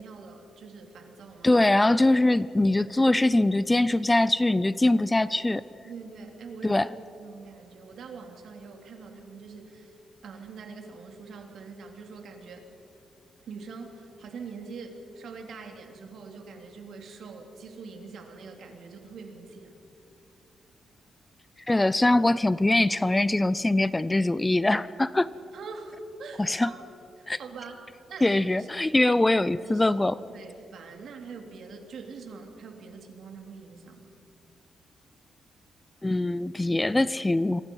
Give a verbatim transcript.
妙的，就是烦躁嘛。对，然后就是你就做事情你就坚持不下去，你就静不下去。对对对，哎，我有对，这种感觉。我在网上也有看到他们，就是，嗯、他们在那个小红书上分享，就是说感觉女生好像年纪稍微大一点之后，就感觉就会受激素影响的那个感觉就特别明显。是的，虽然我挺不愿意承认这种性别本质主义的，好像好吧，那确实，因为我有一次问过，对，烦。那还有别的，就日常还有别的情况它会影响吗？嗯，别的情况。